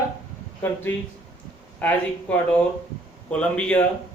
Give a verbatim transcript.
countries as Ecuador, Colombia,